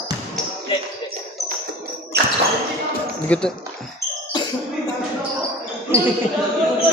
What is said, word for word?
Gitu.